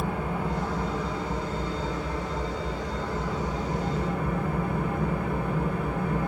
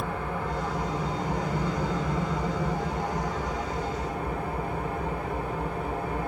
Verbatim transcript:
(no speech)